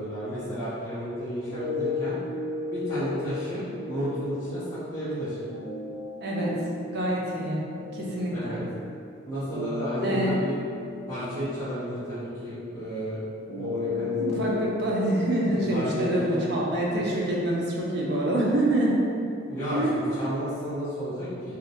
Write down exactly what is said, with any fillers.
Mesela piramidi inşa edilirken bir tane taşı nohutun içine saklayabilir. Evet, gayet iyi. Kesinlikle. Evet. NASA'da da hani Ee, buradan bir parçayı çalabilir tabii ki e, o Ufak mekanizmayı bir şey iptal müşterileri bunu etmeden. çalmaya teşvik etmemiz çok iyi bu arada. Ya şimdi çalmazsa nasıl olacak ki?